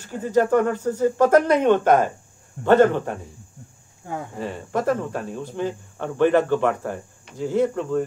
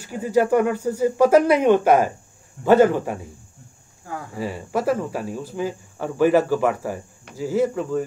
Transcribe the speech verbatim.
किसी चातुर्वर्ण्य से पतन नहीं होता है, भजन होता नहीं, पतन होता नहीं उसमें, और वैराग्य बढ़ता है। जे हे प्रभु